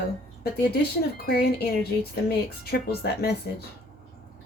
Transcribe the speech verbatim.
but the addition of Aquarian energy to the mix triples that message.